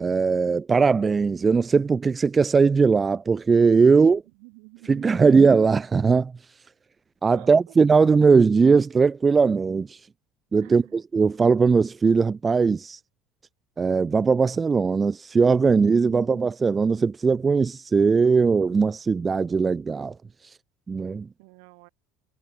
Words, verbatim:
É, parabéns. Eu não sei por que que você quer sair de lá, porque eu ficaria lá até o final dos meus dias tranquilamente. Eu tenho, eu falo para meus filhos, rapaz, é, vá para Barcelona, se organize, e vá para Barcelona. Você precisa conhecer uma cidade legal, né?